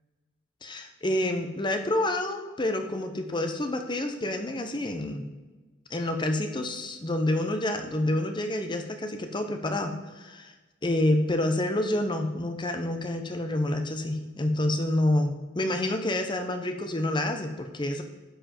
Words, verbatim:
Em, la he probado, pero como tipo de estos batidos que venden así en, en localcitos donde uno ya, donde uno llega y ya está casi que todo preparado. Eh, pero hacerlos yo no, nunca, nunca he hecho la remolacha así. Entonces no, me imagino que debe ser más rico si uno la hace, porque esa